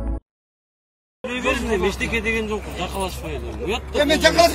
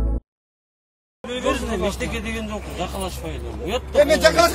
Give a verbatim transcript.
Бересің, мектепке деген жоқ, жақаласып қояды.